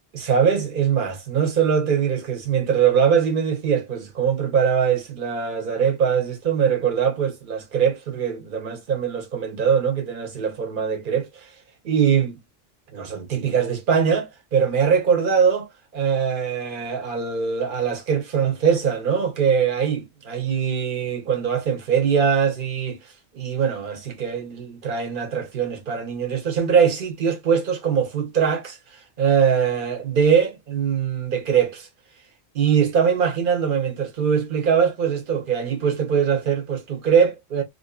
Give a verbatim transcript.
¿Sabes? Es más, no solo te diré, es que mientras hablabas y me decías, pues, cómo preparabais las arepas, esto me recordaba, pues, las crepes, porque además también lo has comentado, ¿no? Que tienen así la forma de crepes. Y no son típicas de España, pero me ha recordado eh, al- a las crepes francesas, ¿no? Que hay, hay cuando hacen ferias y, y, bueno, así que traen atracciones para niños. Esto siempre hay sitios puestos como food trucks eh, de, mm, de crepes. Y estaba imaginándome mientras tú explicabas, pues esto, que allí pues te puedes hacer pues tu crepe.